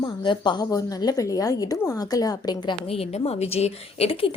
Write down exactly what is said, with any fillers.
ஆமாங்க பாவம் நல்ல வேலையா எதுவும் ஆகலை அப்படிங்கிறாங்க. என்னம்மா விஜய் எதுக்கு